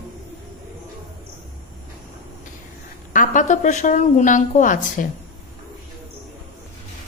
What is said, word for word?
আপাত প্রসারণ গুণাঙ্ক আছে।